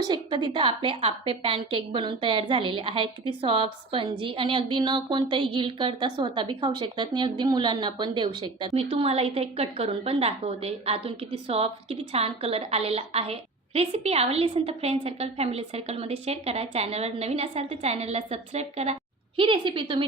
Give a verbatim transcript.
शकता तिथं आपले आप्पे पॅनकेक बनवून तयार झालेले आहेत. किती सॉफ्ट स्पंजी आणि अगदी न कोणतंही गिल्ट करता स्वतः बी खाऊ शकतात आणि अगदी मुलांना पण देऊ शकतात. मी तुम्हाला इथे कट करून पण दाखवते. आतून किती सॉफ्ट किती छान कलर आलेला आहे. रेसिपी आवडली असेल तर फ्रेंड सर्कल फॅमिली सर्कलमध्ये शेअर करा. चॅनलवर नवीन असाल तर चॅनलला सबस्क्राईब करा. ही रेसिपी तुम्ही